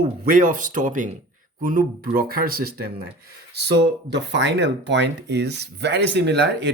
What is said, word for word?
way of stopping, কোনো ব্রকার system নাই. So the final point is very similar.